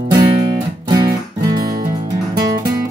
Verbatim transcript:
(no speech)